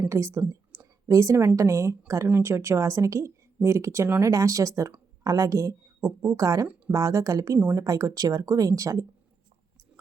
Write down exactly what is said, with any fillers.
Entry ఇస్తుంది. వేసిన వెంటనే కర్రీ నుంచి వచ్చే వాసనకి మీరు కిచెన్లోనే డ్యాన్స్ చేస్తారు. అలాగే ఉప్పు కారం బాగా కలిపి నూనె పైకి వచ్చే వరకు వేయించాలి.